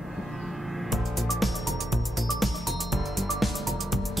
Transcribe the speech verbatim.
(no speech)